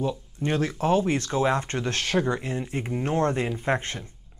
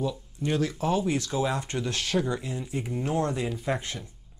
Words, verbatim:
will nearly always go after the sugar and ignore the infection.